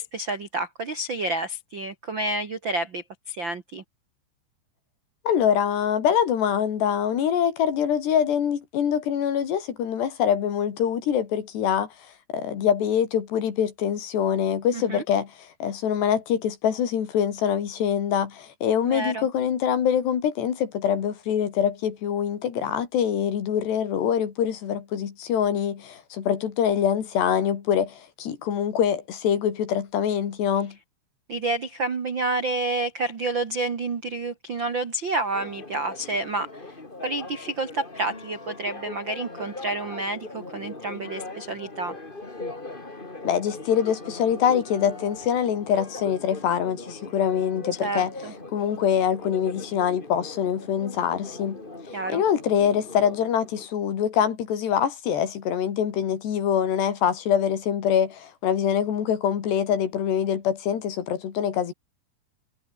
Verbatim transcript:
Specialità, quali sceglieresti? Come aiuterebbe i pazienti? Allora, bella domanda. Unire cardiologia ed endi endocrinologia secondo me sarebbe molto utile per chi ha, ehm, diabete oppure ipertensione. Questo Mh-mh. perché, ehm, sono malattie che spesso si influenzano a vicenda e un Vero. medico con entrambe le competenze potrebbe offrire terapie più integrate e ridurre errori oppure sovrapposizioni, soprattutto negli anziani oppure chi comunque segue più trattamenti, no? L'idea di combinare cardiologia ed endocrinologia mi piace, ma quali difficoltà pratiche potrebbe magari incontrare un medico con entrambe le specialità? Beh, gestire due specialità richiede attenzione alle interazioni tra i farmaci sicuramente, perché Certo, comunque alcuni medicinali possono influenzarsi. E chiaro. inoltre restare aggiornati su due campi così vasti è sicuramente impegnativo, non è facile avere sempre una visione comunque completa dei problemi del paziente, soprattutto nei casi